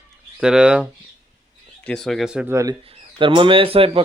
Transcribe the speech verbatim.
तर केस वगैरे सेट झाली तर मग मी स्वयंपाक